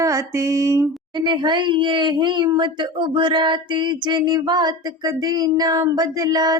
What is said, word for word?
જેને હૈયે હિંમત ઉભરાતી, જેની વાત કદી ના બદલાતી,